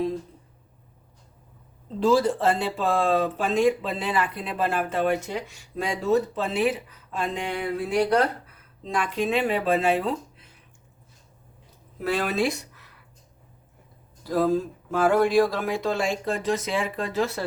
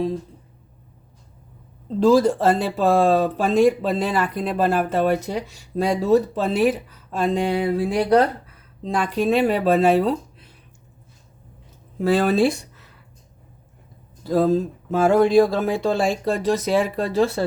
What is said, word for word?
દૂધ અને પનીર બંને નાખીને બનાવતા હોય છે. મેં દૂધ, પનીર અને વિનેગર નાખીને મેં બનાવ્યું મેયોનીઝ. મારો વિડીયો ગમે તો લાઈક કરજો, શેર કરજો.